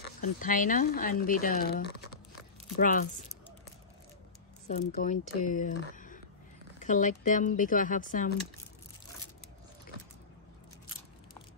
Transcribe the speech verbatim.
container and with a brass. So I'm going to uh, collect them because I have some